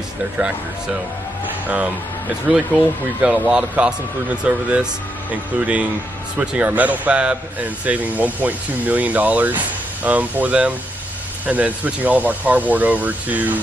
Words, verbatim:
their tractor. So um, it's really cool. We've done a lot of cost improvements over this, including switching our metal fab and saving one point two million dollars um, for them, and then switching all of our cardboard over to